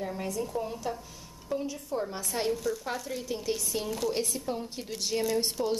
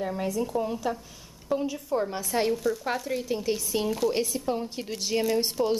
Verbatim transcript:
mais em conta. Pão de forma saiu por quatro reais e oitenta e cinco centavos. Esse pão aqui do dia meu esposo